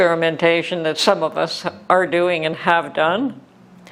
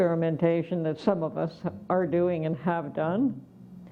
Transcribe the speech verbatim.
experimentation that some of us are doing and have done.